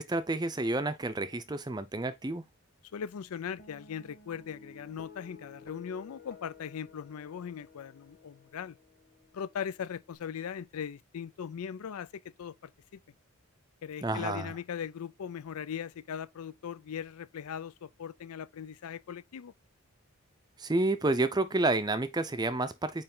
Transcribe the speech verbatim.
¿Qué estrategias ayudan a que el registro se mantenga activo? Suele funcionar que alguien recuerde agregar notas en cada reunión o comparta ejemplos nuevos en el cuaderno o mural. Rotar esa responsabilidad entre distintos miembros hace que todos participen. ¿Crees que la Ajá. dinámica del grupo mejoraría si cada productor viera reflejado su aporte en el aprendizaje colectivo? Sí, pues yo creo que la dinámica sería más